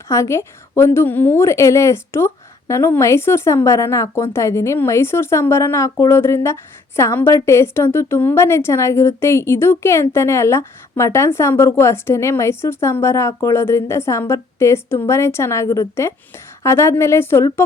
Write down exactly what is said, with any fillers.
ಹಾಗೆ ಒಂದು ಮೂರು ಎಲೆಯಷ್ಟು ನಾನು ಮೈಸೂರು ಸಾಂಬಾರನ್ನು ಹಾಕ್ಕೊತಾ ಇದ್ದೀನಿ. ಮೈಸೂರು ಸಾಂಬಾರನ್ನು ಹಾಕ್ಕೊಳ್ಳೋದ್ರಿಂದ ಸಾಂಬಾರು ಟೇಸ್ಟ್ ಅಂತೂ ತುಂಬಾ ಚೆನ್ನಾಗಿರುತ್ತೆ. ಇದಕ್ಕೆ ಅಂತಲೇ ಅಲ್ಲ, ಮಟನ್ ಸಾಂಬಾರಿಗೂ ಅಷ್ಟೇ ಮೈಸೂರು ಸಾಂಬಾರು ಹಾಕ್ಕೊಳ್ಳೋದ್ರಿಂದ ಸಾಂಬಾರು ಟೇಸ್ಟ್ ತುಂಬಾ ಚೆನ್ನಾಗಿರುತ್ತೆ. ಅದಾದಮೇಲೆ ಸ್ವಲ್ಪ